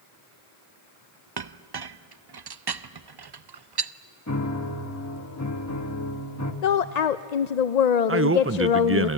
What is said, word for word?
Go out into the world I and get your own again,